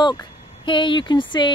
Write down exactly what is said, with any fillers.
Look, here you can see